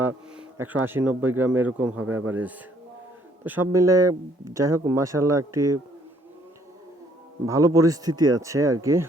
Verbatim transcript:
একশো আশি নব্বই গ্রাম এরকম হবে অ্যাভারেজ। তো সব মিলে যাই হোক মাশাআল্লাহ একটি ভালো পরিস্থিতি আছে আর কি।